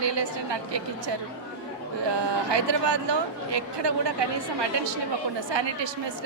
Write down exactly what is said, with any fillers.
Real estate అటకెక్కించారు. హైదరాబాద్లో ఎక్కడ కూడా కనీసం అటెన్షన్ ఇవ్వకుండా శానిటేషన్